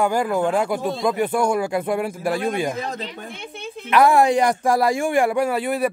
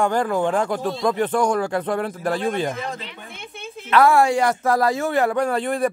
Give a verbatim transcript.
A verlo, ¿verdad? Con tus propios ojos lo alcanzó a ver antes de la lluvia. Sí, sí, sí. Ay, hasta la lluvia, bueno, la lluvia de